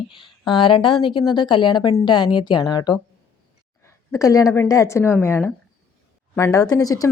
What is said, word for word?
രണ്ടാമത് നിൽക്കുന്നത് കല്യാണ പെണ്ണിൻ്റെ അനിയത്തിയാണ് കേട്ടോ. ഇത് കല്യാണ പെണ്ണിൻ്റെ അച്ഛനും അമ്മയാണ്. മണ്ഡപത്തിന് ചുറ്റും